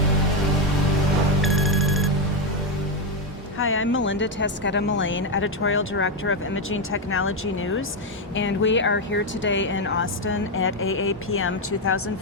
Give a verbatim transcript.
Hi, I'm Melinda Tasqueta-Mullane, Editorial Director of Imaging Technology News, and we are here today in Austin at A A P M two thousand